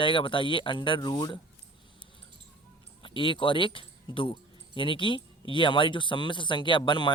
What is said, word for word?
जाएगा बताइए, under root एक और एक दो, यानी कि ये हमारी जो सम्मिश्र संख्या वन